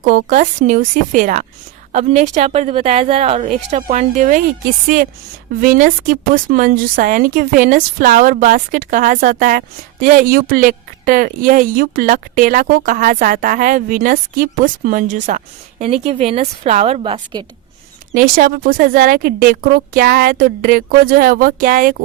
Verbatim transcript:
कोकस nucifera. अब next यहाँ पर बताया जा रहा है और एक्स्ट्रा पॉइंट दिए हुए कि किसी वीनस की पुष्प मंजूषा यानी कि वेनस फ्लावर बास्केट कहा जाता है, तो यह यूपलेक्टर यह यूपलक्टेला को कहा जाता है वीनस की पुष्प मंजूषा यानी कि वेनस फ्लावर बास्केट। नेक्स्ट यहाँ पर पूछा जा रहा है कि डेक्रो क्या है, तो ड्रेको जो है वह क्या है, एक